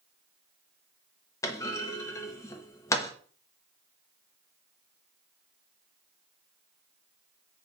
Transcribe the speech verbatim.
(no speech)